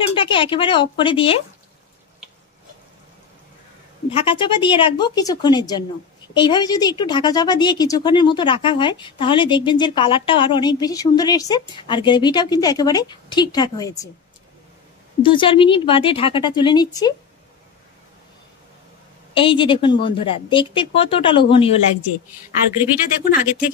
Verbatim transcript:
ফ্লেমটাকে একেবারে অফ করে দিয়ে ঢাকা চাপা দিয়ে রাখবো কিছুক্ষণের জন্য। এইভাবে যদি একটু ঢাকা চাপা দিয়ে কিছুক্ষণের মতো রাখা হয় তাহলে দেখবেন যে কালারটাও আরো অনেক বেশি সুন্দর এসছে আর গ্রেভিটাও কিন্তু একেবারে ঠিকঠাক হয়েছে। দু চার মিনিট বাদে ঢাকাটা তুলে নিচ্ছি। এই যে দেখুন বন্ধুরা, দেখতে কতটা লোভনীয় লাগছে আর গ্রেভিটা দেখুন আগের থেকে